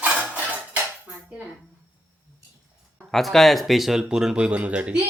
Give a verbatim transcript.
आज काय आहे स्पेशल पुरणपोळी बनवण्यासाठी?